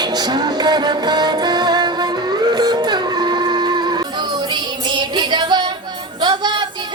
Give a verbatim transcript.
ಶಂಕರ ಪದ ವಂದಿತಂ